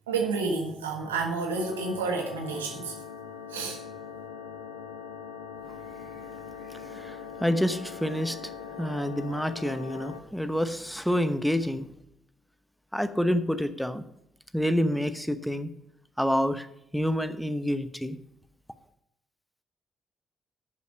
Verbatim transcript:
Been reading. Um, I'm always looking for recommendations. I just finished uh, The Martian, you know. It was so engaging. I couldn't put it down. Really makes you think about human ingenuity.